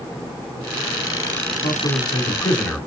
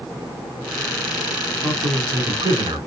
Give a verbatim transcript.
Also intended prisoner.